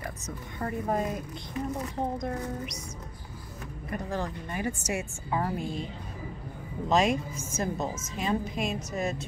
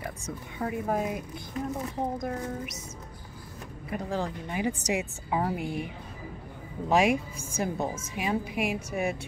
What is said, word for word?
Got some party light candle holders. Got a little United States Army life symbols, hand painted.